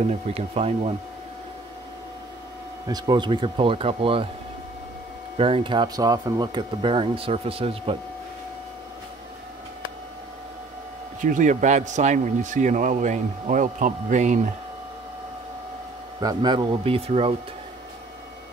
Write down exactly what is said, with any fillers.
And if we can find one, I suppose we could pull a couple of bearing caps off and look at the bearing surfaces, but it's usually a bad sign when you see an oil vein, oil pump vein. That metal will be throughout